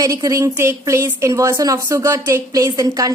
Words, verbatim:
turmeric ring take place, inversion of sugar take place, then